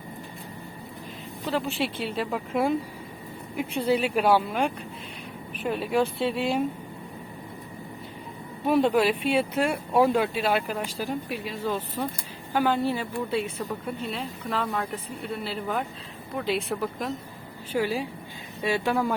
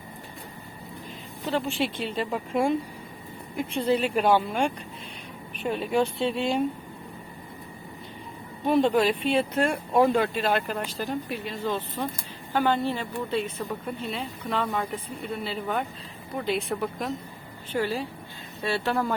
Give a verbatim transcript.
Bu da bu şekilde bakın. üç yüz elli gramlık. Şöyle göstereyim. Bunun da böyle fiyatı on dört lira arkadaşlarım. Bilginiz olsun. Hemen yine burada ise bakın yine Pınar markasının ürünleri var. Burada ise bakın şöyle e, dana